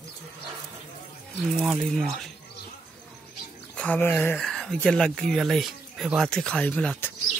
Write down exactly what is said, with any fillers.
माली माल खावे विके लगी वाले बात खाई मिलात।